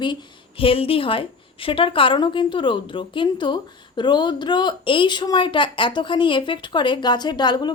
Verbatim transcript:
Healthy হয়, সেটার কারণও কিন্তু রৌদ্র। কিন্তু রৌদ্র এই সময়টা এতখানি এফেক্ট করে গাছের ডালগুলো